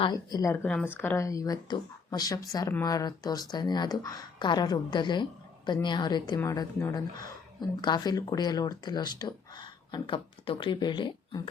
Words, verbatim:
Hi ಎಲ್ಲರಿಗೂ ನಮಸ್ಕಾರ. ಇವತ್ತು ಮಶ್ರೂಮ್ ಸಾರು ಮಾಡೋದು ತೋರಿಸ್ತಾ ಇದ್ದೀನಿ. ಅದು ಖಾರ ರುಬ್ಬದಲ್ಲೇ ಬನ್ನಿ ಯಾವ ರೀತಿ ಮಾಡೋದು ನೋಡೋಣ. ಒಂದು ಕಾಫಿಲಿ ಕುಡಿಯಲು ಹೊಡ್ತಿಲ್ಲ ಅಷ್ಟು ಒಂದು ಕಪ್ ತೊಗರಿಬೇಳೆ, ಒಂದು